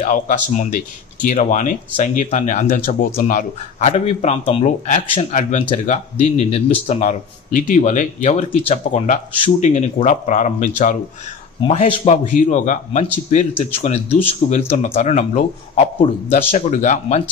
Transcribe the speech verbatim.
అవకాశం ఉంది. కీరవాణి సంగీతాన్ని అందించబోతున్నారు. అటవీ ప్రాంతంలో యాక్షన్ అడ్వెంచర్గా దీన్ని నిర్మిస్తున్నారు. ఇటీవలే ఎవరికి చెప్పకుండా షూటింగ్ని కూడా ప్రారంభించారు. మహేష్ బాబు హీరోగా మంచి పేరు తెచ్చుకొని దూసుకు వెళ్తున్న తరుణంలో అప్పుడు దర్శకుడిగా మంచి